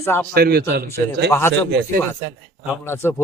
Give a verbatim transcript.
सर्वे चालू.